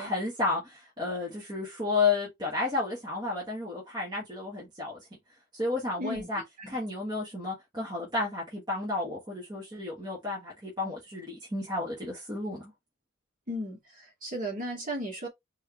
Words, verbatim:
很想，呃，就是说表达一下我的想法吧，但是我又怕人家觉得我很矫情，所以我想问一嗯，下，看你有没有什么更好的办法可以帮到我，或者说是有没有办法可以帮我就是理清一下我的这个思路呢？嗯，是的，那像你说。